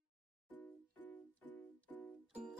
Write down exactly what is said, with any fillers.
(no speech)